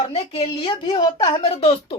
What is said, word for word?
करने के लिए भी होता है मेरे दोस्तों।